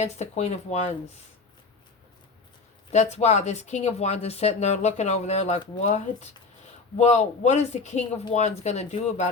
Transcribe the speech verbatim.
against the Queen of Wands. That's why this King of Wands is sitting there looking over there like, what? Well, what is the King of Wands going to do about it?